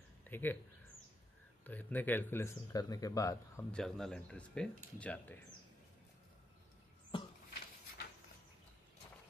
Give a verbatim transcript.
ठीक है। तो इतने कैलकुलेशन करने के बाद हम जर्नल एंट्रीज पे जाते हैं।